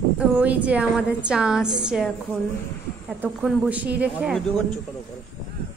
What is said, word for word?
ওই যে আমাদের চা আসছে এখন, এতক্ষণ বসিয়ে রেখে